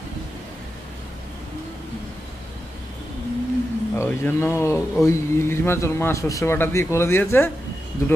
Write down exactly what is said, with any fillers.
ওই জন্য ওই ইলিশ মাছ ওর মা সর্ষে বাটা দিয়ে করে দিয়েছে। দুটো